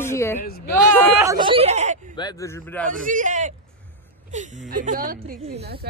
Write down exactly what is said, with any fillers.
Žije. On žije. On žije.